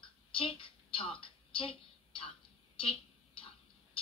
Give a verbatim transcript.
Tick tock, tick tock, tick